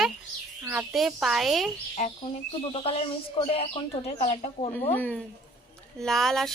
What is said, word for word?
হাতে পায়ে। এখন একটু দুটো কালার মিক্স করে এখন ঠোঁটের কালারটা করব, লাল আর